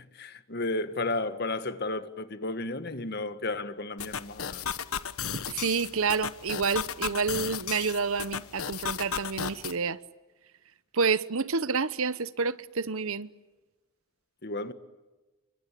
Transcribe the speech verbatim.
de- para, para aceptar otro tipo de opiniones y no quedarme con la mía nomás, ¿verdad? Sí, claro, igual, igual me ha ayudado a mí a confrontar también mis ideas. Pues muchas gracias, espero que estés muy bien. Igualmente.